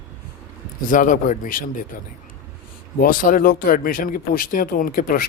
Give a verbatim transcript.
ज़्यादा कोई एडमिशन देता नहीं। बहुत सारे लोग तो एडमिशन की पूछते हैं तो उनके प्रश्न